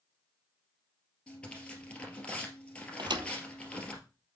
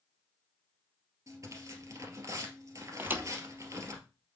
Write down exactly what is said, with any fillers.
(no speech)